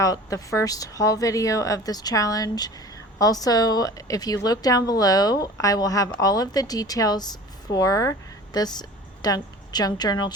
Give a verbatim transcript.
out the first haul video of this challenge. Also, if you look down below, I will have all of the details for this junk journal